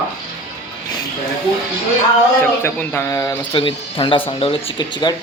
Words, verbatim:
चकचकून मस्त मी थंडा सांडवलं चिकट चिकट